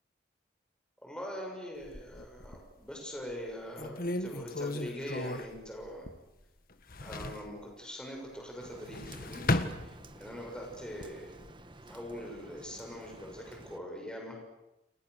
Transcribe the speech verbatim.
والله يعني آه، بس آه، Opening and closing of the تدريجيا drawer. يعني انت آه، لما كنت في ثانوي كنت واخدها تدريجي فاهمني. يعني انا بدأت في اول السنة مش بذاكر كو- ياما،